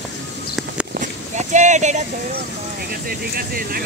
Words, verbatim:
ঠিক আছে ঠিক আছে